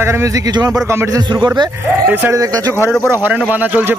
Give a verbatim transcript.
Music কিছুক্ষণ পরে competition শুরু করবে। এই সাইডে দেখতে পাচ্ছ ঘরের উপরে হরেনও বাঁধা চলছে।